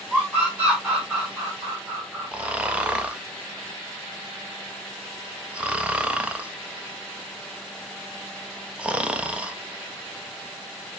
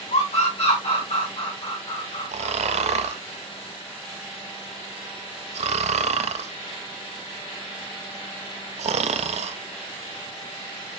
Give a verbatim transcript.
(no speech)